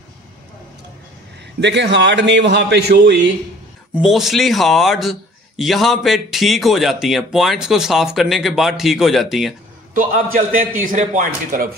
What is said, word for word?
देखें हार्ड नी वहां पे शो हुई, मोस्टली हार्ड यहां पे ठीक हो जाती हैं, पॉइंट्स को साफ करने के बाद ठीक हो जाती हैं। तो अब चलते हैं तीसरे पॉइंट की तरफ।